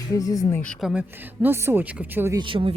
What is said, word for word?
зі знижками. Носочки в чоловічому